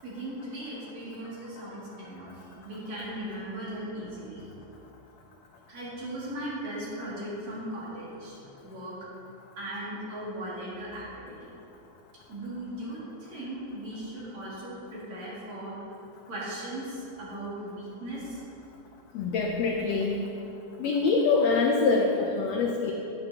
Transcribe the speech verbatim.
Picking three experiences sounds enough. We can remember them easily. I chose my best project from college, work, and a volunteer activity. Do you think we should also prepare for questions about weakness? Definitely. We need to answer honestly.